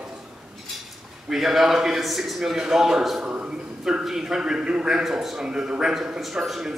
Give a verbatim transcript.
We have allocated six million dollars for thirteen hundred new rentals under the rental construction